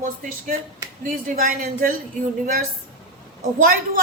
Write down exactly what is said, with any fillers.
মস্তিষ্কের please divine Angel universe, why do